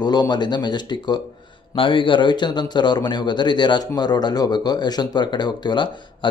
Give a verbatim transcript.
ಲೂಲೋ ಮಾಲಿಂದ ಮೆಜೆಸ್ಟಿಕ್ಕು. ನಾವೀಗ ರವಿಚಂದ್ರನ್ ಸರ್ ಅವ್ರ ಮನೆಗೆ ಹೋಗೋದ್ರೆ ಇದೇ ರಾಜ್ಕುಮಾರ್ ರೋಡಲ್ಲಿ ಹೋಗಬೇಕು. ಯಶವಂತಪುರ ಕಡೆ ಹೋಗ್ತೀವಲ್ಲ